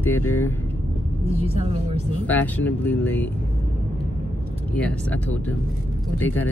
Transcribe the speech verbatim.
Theater. Did you tell them what we're seeing? Fashionably late. Yes, I told them. What they got